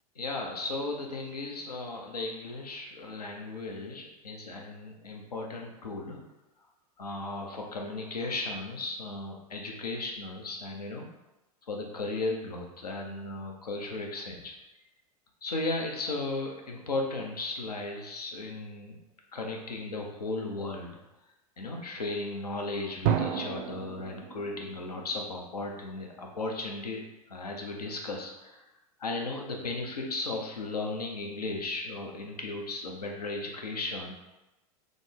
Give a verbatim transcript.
Yeah, so the thing is, uh, the English language is an important tool uh, for communications, uh, educationals, and you know, for the career growth and uh, cultural exchange. So yeah, it's a importance lies in connecting the whole world, you know, sharing knowledge with each other and creating a lots of opportunity, opportunity uh, as we discuss. And you know, the benefits of learning English uh, includes a better education,